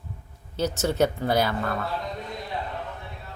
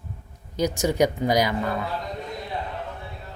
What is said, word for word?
హెచ్చరికెత్తుందిలే అమ్మ.